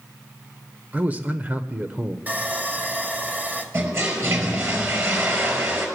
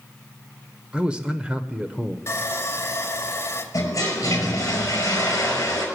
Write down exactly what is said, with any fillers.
I was unhappy at home.